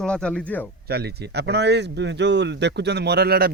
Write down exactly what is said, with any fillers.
ତଳା ଚାଲିଛି ଆଉ ଚାଲିଛି ଆପଣ ଏଇ ଯୋଉ ଦେଖୁଛନ୍ତି ମରାଲାଟା